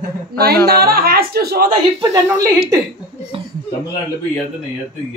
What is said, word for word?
Nayandara has to show the hip, then only hit. Tamil Nadu